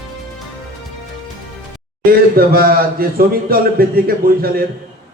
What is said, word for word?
যে শ্রমিক দলের ব্যক্তিকে বরিশালের